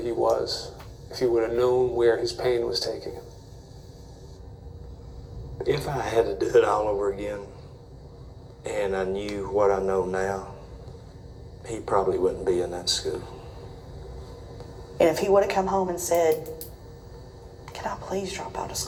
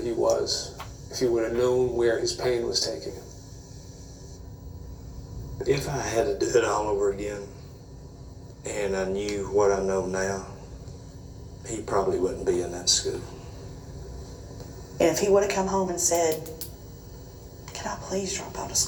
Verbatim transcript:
he was if he would have known where his pain was taking him. If I had to do it all over again, and I knew what I know now, he probably wouldn't be in that school. And if he would have come home and said, "Can I please drop out of school?"